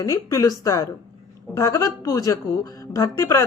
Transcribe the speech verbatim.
అని పిలుస్తారు. భగవత్ పూజకు భక్తి